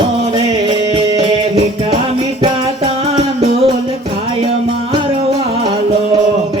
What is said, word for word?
મીઠા મીઠા તાંદૂલ ખાય મારો વાલો.